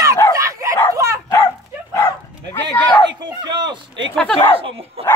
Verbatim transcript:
Arrête-toi! Mais viens, gars, aie confiance! Aie confiance en moi!